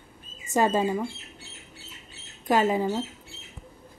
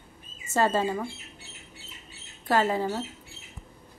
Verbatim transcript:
सादा नमक, काला नमक,